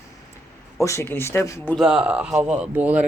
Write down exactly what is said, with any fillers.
O şekilde işte bu da hava bu olarak